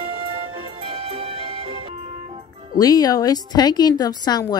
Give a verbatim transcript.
Leo is taking them somewhere.